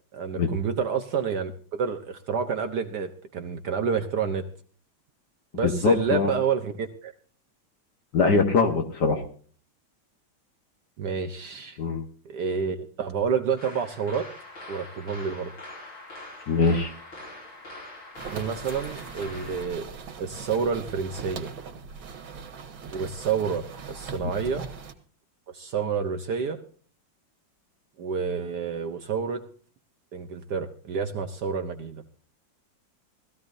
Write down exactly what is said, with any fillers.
ان الكمبيوتر اصلا، يعني الكمبيوتر اختراعه كان قبل النت، كان كان قبل ما يخترعوا النت. بس بالظبط اللاب بقى اه. هو اللي كان جه. لا هي اتلخبط بصراحة. ماشي. مم. إيه طب هقول لك دلوقتي اربع ثورات ورتبهم لي برضه. ماشي. يعني مثلا ال- الثوره الفرنسيه، والثوره الصناعيه، والثوره الروسيه، و- وثوره انجلترا اللي هي اسمها الثوره المجيده.